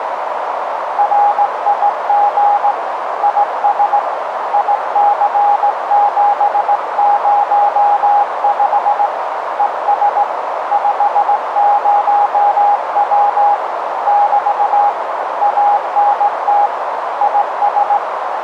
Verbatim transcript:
(no speech)